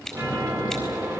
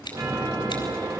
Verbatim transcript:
(no speech)